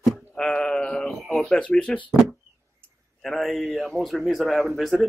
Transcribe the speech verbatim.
uh, our best wishes. And I uh, most remiss that I haven't visited.